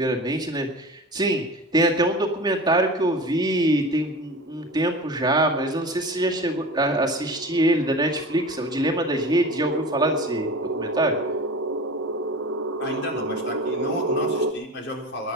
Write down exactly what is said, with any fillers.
primeiramente, né? Sim, tem até um documentário que eu vi tem um tempo já, mas eu não sei se você já chegou a assistir ele, da Netflix, é o Dilema das Redes. Já ouviu falar desse documentário? Ainda não, mas tá aqui. Não, não assisti, mas já ouvi falar.